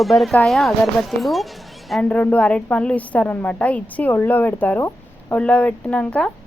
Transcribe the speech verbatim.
కొబ్బరికాయ, అగరబత్తీలు అండ్ రెండు అరటి పండ్లు ఇస్తారనమాట. ఇచ్చి ఒళ్ళో పెడతారు. ఒళ్ళో పెట్టినాక